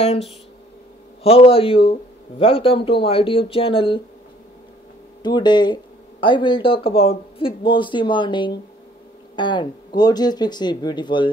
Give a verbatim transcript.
Friends, how are you? Welcome to my YouTube channel. Today I will talk about with most demanding and gorgeous pixie beautiful